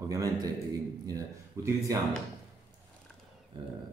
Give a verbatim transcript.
Ovviamente eh, utilizziamo eh,